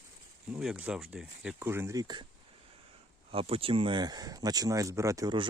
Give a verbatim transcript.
Ну, як завжди, як кожен рік. А потім починає збирати врожай.